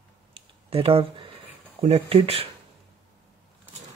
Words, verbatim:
that are collected